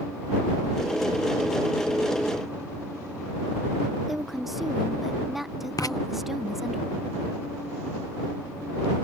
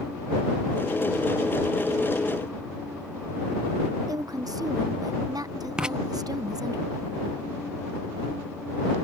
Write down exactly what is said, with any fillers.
They will consume, but not until all of the stone is under.